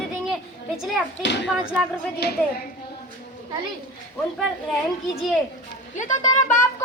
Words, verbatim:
देंगे। पिछले हफ्ते ही पाँच लाख रुपए दिए थे, उन पर रहम कीजिए। ये तो तेरे बाप